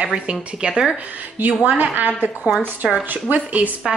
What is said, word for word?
everything together. You want to add the cornstarch with a spatula